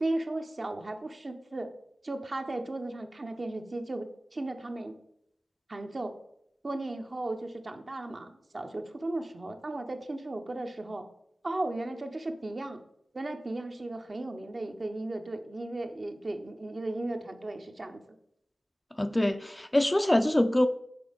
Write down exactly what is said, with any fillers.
那个时候小，我还不识字，就趴在桌子上看着电视机，就听着他们弹奏。多年以后，就是长大了嘛，小学、初中的时候，当我在听这首歌的时候，哦，原来这这是 Beyond，原来 Beyond 是一个很有名的一个音乐队，音乐一对一一个音乐团队是这样子。呃，对，哎，说起来这首歌。